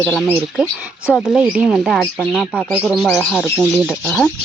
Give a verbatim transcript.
இதெல்லாமே இருக்குது. ஸோ அதில் இதையும் வந்து ஆட் பண்ணால் பார்க்குறதுக்கு ரொம்ப அழகாக இருக்கும் அப்படின்றதுக்காக